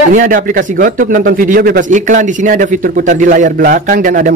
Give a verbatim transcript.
Ini ada aplikasi GoTube, nonton video bebas iklan. Di sini ada fitur putar di layar belakang dan ada